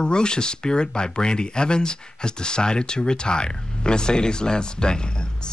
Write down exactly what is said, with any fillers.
Ferocious Spirit by Brandy Evans has decided to retire. Mercedes' Last Dance.